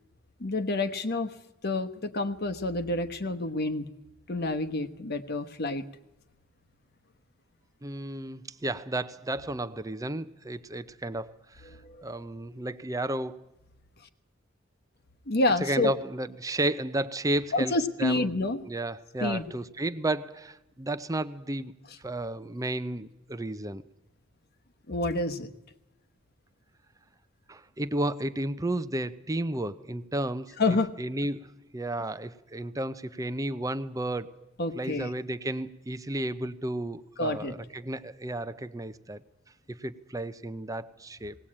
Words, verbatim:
The direction of the the compass or the direction of the wind to navigate better flight. Mm, yeah, that's that's one of the reason. It's it's kind of um, like arrow. It's Yeah, a kind so of that shape that shapes also helps speed, them. no? Yeah, yeah, Speed. to speed, but that's not the uh, main reason. What is it? It wa- it improves their teamwork in terms if any, yeah, if in terms if any one bird flies Okay, away, they can easily able to got uh, it. recognize, yeah, recognize that if it flies in that shape.